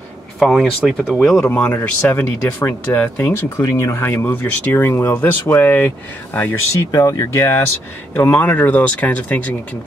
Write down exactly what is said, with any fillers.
Falling asleep at the wheel, it'll monitor seventy different uh, things, including, you know, how you move your steering wheel this way, uh, your seat belt, your gas. It'll monitor those kinds of things and can